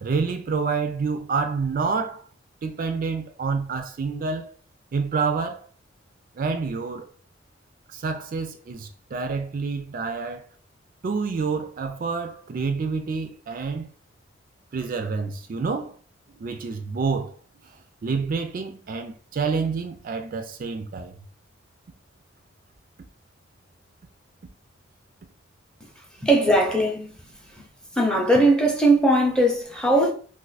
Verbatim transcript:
really provide you are not dependent on a single employer, and your success is directly tied to your effort, creativity, and perseverance, you know, which is both liberating and challenging at the same time. Exactly. Another interesting point is how